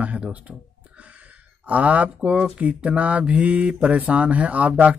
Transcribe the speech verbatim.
है दोस्तों, आपको कितना भी परेशान है, आप डॉक्टर